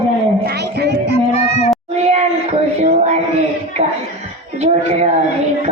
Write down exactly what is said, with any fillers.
मेरा खुशबू